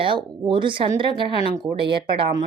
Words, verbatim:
ஒரு சந்திர கிரகணம் கூட ஏற்படாமல்